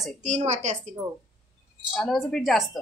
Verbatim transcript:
तीन वाटे असतील. हो तांदळाचं पीठ जास्त.